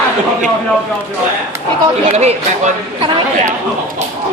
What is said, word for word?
พี่โก้พี่พี่พี่โก้พี่แบกคนคณะไม่เขียว